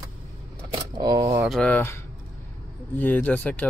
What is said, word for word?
और ये जैसा कि